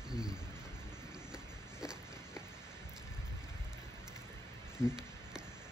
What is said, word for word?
Mm. Mm.